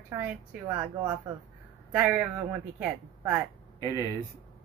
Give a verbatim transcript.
Trying to uh, go off of Diary of a Wimpy Kid, but it is